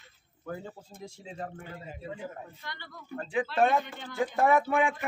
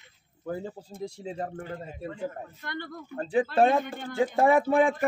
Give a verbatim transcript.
पहिल्यापासून जे शिलेदार लोक आहेत त्यांचं काय, जे तळ्यात जे तळ्यात मळ्यात